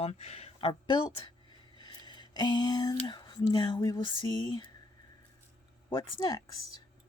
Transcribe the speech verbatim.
are built, and now we will see what's next.